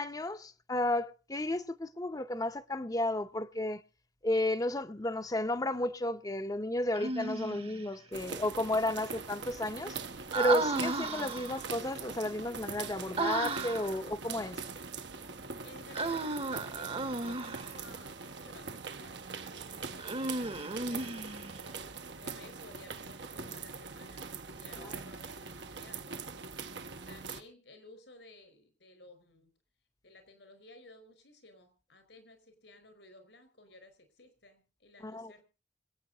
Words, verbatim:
años, ah, ¿qué dirías tú que es como que lo que más ha cambiado? Porque eh, no son, bueno, se nombra mucho que los niños de ahorita no son los mismos que, o como eran hace tantos años, pero siguen siendo las mismas cosas, o sea, las mismas maneras de abordarse, o, o cómo es. También el uso de, de, los, de la tecnología ha ayudado muchísimo. Antes no existían los ruidos blancos y ahora sí existen. Y la Ah, luz